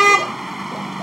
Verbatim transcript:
(no speech)